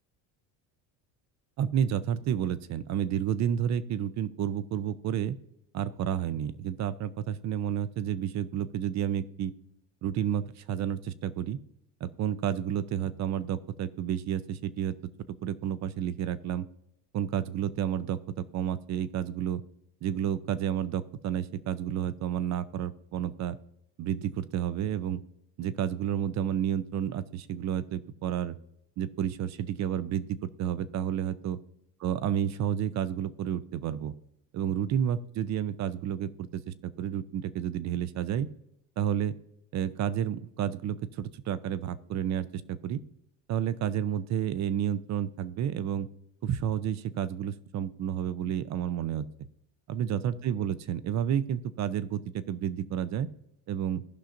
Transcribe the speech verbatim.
আপনি যথার্থই বলেছেন। আমি দীর্ঘদিন ধরে একটি রুটিন করব, করব করে আর করা হয়নি। কিন্তু আপনার কথা শুনে মনে হচ্ছে যে বিষয়গুলোকে যদি আমি একটি রুটিন মাফিক সাজানোর চেষ্টা করি, আ কোন কাজগুলোতে হয়তো আমার দক্ষতা একটু বেশি আছে সেটি হয়তো ছোট করে কোনো পাশে লিখে রাখলাম। কোন কাজগুলোতে আমার দক্ষতা কম আছে এই কাজগুলো, যেগুলো কাজে আমার দক্ষতা নাই সে কাজগুলো হয়তো আমার না করার প্রবণতা বৃদ্ধি করতে হবে, এবং যে কাজগুলোর মধ্যে আমার নিয়ন্ত্রণ আছে সেগুলো হয়তো একটু করার যে পরিসর সেটিকে আবার বৃদ্ধি করতে হবে। তাহলে হয়তো অ আমি সহজেই কাজগুলো করে উঠতে পারবো। এবং রুটিন মাফিক যদি আমি কাজগুলোকে করতে চেষ্টা করি, রুটিনটাকে যদি ঢেলে সাজাই, তাহলে এ কাজের কাজগুলোকে ছোট, ছোট আকারে ভাগ করে নেয়ার চেষ্টা করি। তাহলে কাজের মধ্যে এ নিয়ন্ত্রণ থাকবে এবং খুব সহজেই সে কাজগুলো সুসম্পূর্ণ হবে বলেই আমার মনে হচ্ছে। আপনি যথার্থই বলেছেন। এভাবেই কিন্তু কাজের গতিটাকে বৃদ্ধি করা যায় এবং